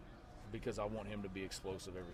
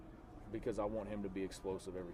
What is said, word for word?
because I want him to be explosive every